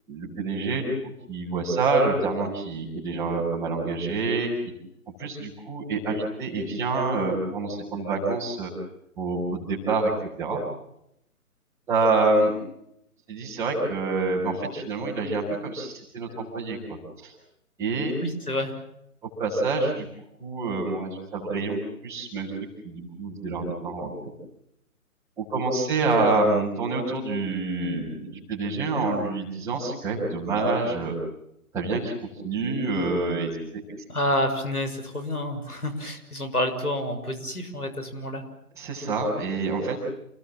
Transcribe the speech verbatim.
le P D G, du coup, qui voit ça, le virement qui est déjà pas mal engagé, qui en plus, du coup, est invité et vient, heu, pendant ses temps de vacances, heu, au au départ et cetera. Ça, mmh, s'est dit: «C'est vrai que, bah, en fait, finalement, il agit un peu comme si c'était notre employé, quoi» et Oui, c'est vrai. au passage, du coup, heu, mon responsable rayon, plus même ceux qui, du coup, faisaient leur départ en retraite, ont commencé à, mmh, tourner autour du du P D G en lui disant: «C'est quand même dommage, heu, ce serait bien qu'il continue, heu et cetera et cetera». Ah punaise, c'est trop bien. Ils ont parlé de toi en positif, en fait, à ce moment-là? C'est ça et en fait